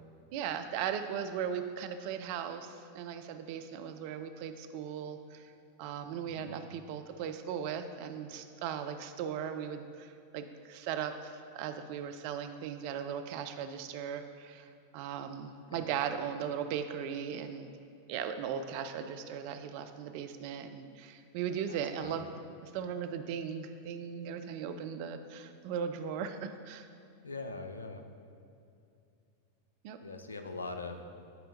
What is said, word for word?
Yeah, the attic was where we kinda played house, and like I said, the basement was where we played school, um, and we had enough people to play school with, and s uh, like, store, we would, like, set up as if we were selling things. We had a little cash register. Um, my dad owned a little bakery and yeah, an old cash register that he left in the basement, and we would use it. I loved I still remember the ding, ding every time you opened the the little drawer. Yeah, yeah. Yep. Yeah, so you have a lot of